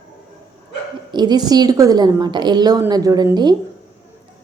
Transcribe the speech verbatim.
ఇది సీడ్ కొదులు అనమాట, ఎల్లో ఉన్నది చూడండి,